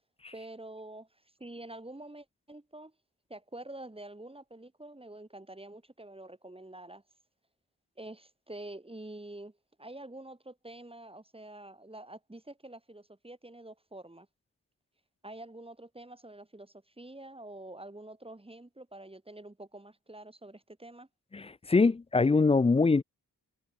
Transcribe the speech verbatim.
Pero si en algún momento te acuerdas de alguna película, me encantaría mucho que me lo recomendaras. Este, y ¿hay algún otro tema? O sea, la- dices que la filosofía tiene dos formas. ¿Hay algún otro tema sobre la filosofía o algún otro ejemplo para yo tener un poco más claro sobre este tema? Sí, hay uno muy